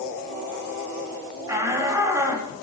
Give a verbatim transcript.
Ah!